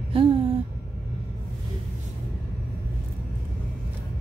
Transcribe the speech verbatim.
Ah.